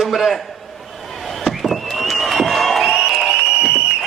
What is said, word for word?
விரும்புறேன்.